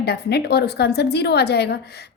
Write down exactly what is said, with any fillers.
Definite और उसका answer zero आ जाएगा।